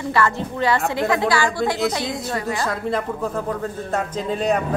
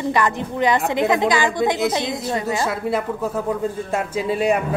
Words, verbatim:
গাজীপুরে আসছেন, এখান থেকে আর কোথায় কোথায় ইজি হবে? শুধু শারমিন আপুর কথা বলবেন যে তার চ্যানেলে আমরা